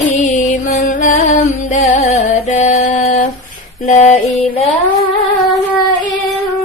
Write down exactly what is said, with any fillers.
man lam dadah la ilaha